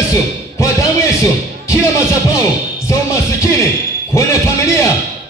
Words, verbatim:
Yesu, kwa damu Yesu, kila madhabahu za umasikini kwenye familia